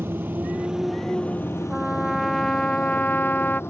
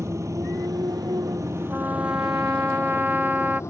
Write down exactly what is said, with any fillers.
(no speech)